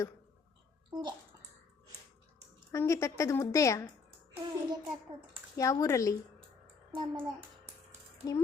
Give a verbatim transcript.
ಹಂಗೆ ತಟ್ಟದು ಮುದ್ದೆಯಾ? ಯಾವ ಊರಲ್ಲಿ?